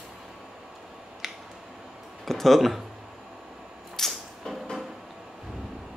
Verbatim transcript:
Có thớt nè.